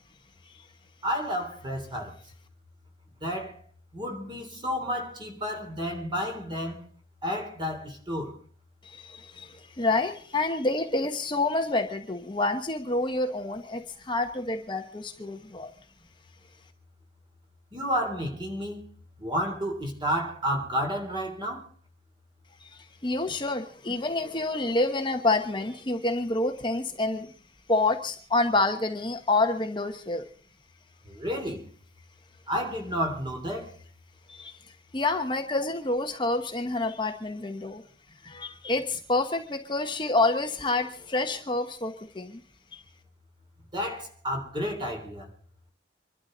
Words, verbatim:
I love fresh herbs. That would be so much cheaper than buying them at the store. Right? And they taste so much better too. Once you grow your own, it's hard to get back to store bought. You are making me want to start a garden right now. You should. Even if you live in an apartment, you can grow things in pots on balcony or windowsill. Really? I did not know that. Yeah, my cousin grows herbs in her apartment window. It's perfect because she always had fresh herbs for cooking. That's a great idea.